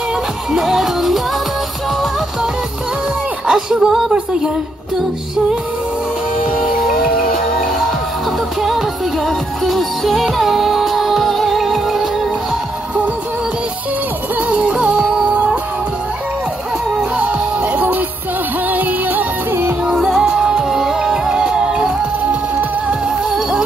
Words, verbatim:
나도 너무 좋아 버렸을래. 아쉬워 벌써 열두 시. 어떡해 벌써 열두 시네. 보내주기 싫은 걸 알고 있어. How you feel?